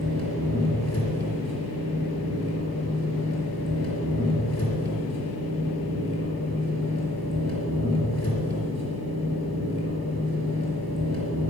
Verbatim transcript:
(no speech)